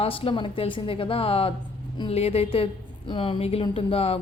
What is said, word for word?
లాస్ట్లో మనకు తెలిసిందే కదా, ఏదైతే మిగిలి ఉంటుందో